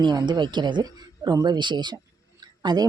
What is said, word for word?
நீ வந்து வைக்கிறது ரொம்ப விசேஷம். அதே